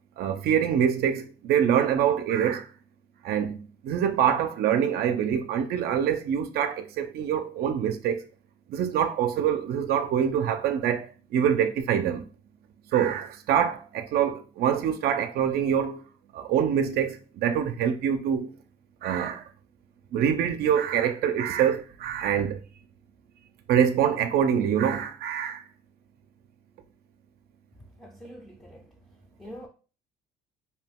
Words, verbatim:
Uh, fearing mistakes, they learn about errors, and this is a part of learning, I believe. Until unless you start accepting your own mistakes, this is not possible, this is not going to happen that you will rectify them. So start acknowledge once you start acknowledging your uh, own mistakes, that would help you to uh, rebuild your character itself and respond accordingly, you know. Absolutely correct. You know,